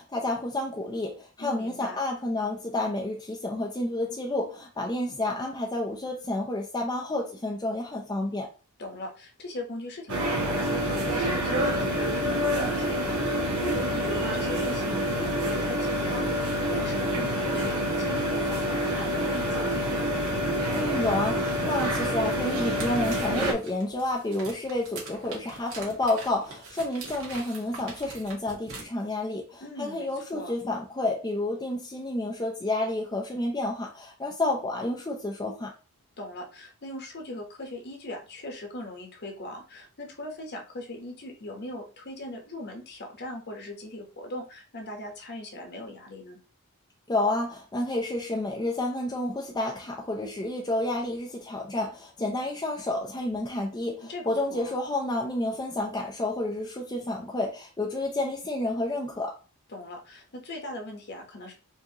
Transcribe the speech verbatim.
大家互相鼓励。还有冥想 App 呢，自带每日提醒和进度的记录，把练习啊安排在午休前或者下班后几分钟，也很方便。懂了，这些工具是挺。有啊，那其实啊，根据不用权威的研究啊，比如世卫组织或者是哈佛的报告，说明正念和冥想确实能降低职场压力，还可以用数据反馈，比如定期匿名收集压力和睡眠变化，让效果啊用数字说话。懂了，那用数据和科学依据啊，确实更容易推广。那除了分享科学依据，有没有推荐的入门挑战或者是集体活动，让大家参与起来没有压力呢？有啊，那可以试试每日三分钟呼吸打卡，或者是一周压力日记挑战，简单易上手，参与门槛低。活动结束后呢，匿名分享感受或者是数据反馈，有助于建立信任和认可。懂了，那最大的问题啊，可能是